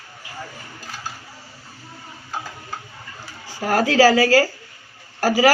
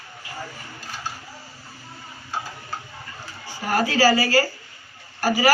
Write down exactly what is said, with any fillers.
साथ ही डालेंगे अदरक